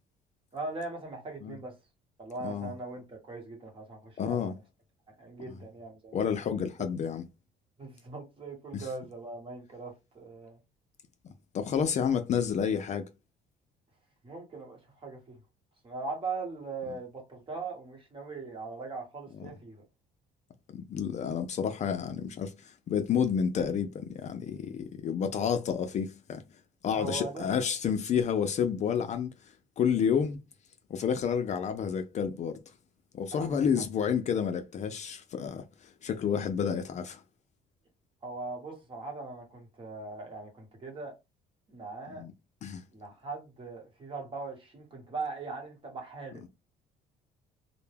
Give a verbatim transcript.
اه لا مثلا محتاج اتنين بس، فاللي هو مثلا اه انا وانت كويس جدا خلاص هنخش نلعب اه جدا يعني زي ولا الفل. الحجة لحد يعني. بالظبط زي الفل كده، زي بقى ماينكرافت آه، طب خلاص يا عم تنزل اي حاجة. ممكن ابقى اشوف حاجه فيهم. بس انا العاب بقى اللي بطلتها ومش ناوي على رجعه خالص ليها اه فيها. انا بصراحة يعني مش عارف، بقيت مدمن تقريبا يعني، بتعاطى فيه يعني، اقعد أش- هو ده. اشتم فيها واسب والعن كل يوم، وفي الاخر ارجع العبها زي الكلب برضه. وبصراحة بقى لي اسبوعين كده ما لعبتهاش، فشكل الواحد بدأ يتعافى. هو بص صراحة أنا كنت يعني كنت كده معاها لحد فيفا أربعة وعشرين، كنت بقى إيه عارف أنت بحارب